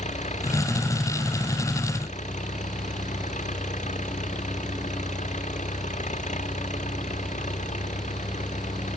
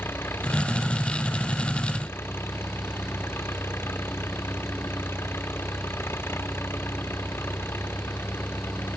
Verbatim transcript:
(no speech)